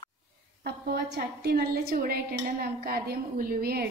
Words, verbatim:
അപ്പോൾ ചട്ടി നല്ല ചൂടായിട്ടുണ്ട്. നമുക്ക് ആദ്യം ഉലുവ